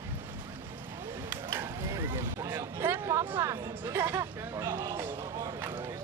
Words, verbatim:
Hep papa.